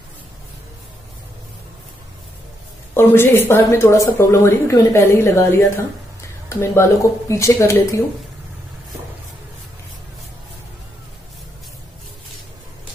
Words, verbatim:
और मुझे इस बार में थोड़ा सा प्रॉब्लम हो रही है क्योंकि मैंने पहले ही लगा लिया था, तो मैं इन बालों को पीछे कर लेती हूँ।